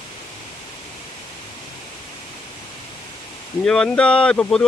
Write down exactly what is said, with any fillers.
இங்கே வந்தால் இப்போ பொதுவாக